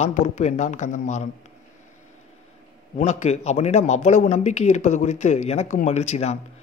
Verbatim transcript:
நான் பொறுப்பு என்றான் கந்தன்மாறன். உனக்கு அவனிடம் அவ்வளவு நம்பிக்கை இருப்பது குறித்து எனக்கும் மகிழ்ச்சிதான்.